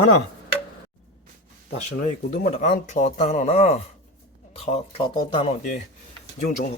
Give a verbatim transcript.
Ano, ta sẽ nói cũng đúng mà ăn thọ ta nó nó thọ thọ to ta nó gì dùng trong